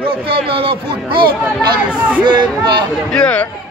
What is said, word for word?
You tell me on the foot broke and it's straight back. Yeah.